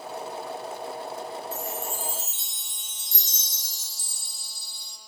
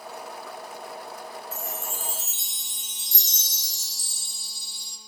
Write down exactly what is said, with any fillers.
(no speech)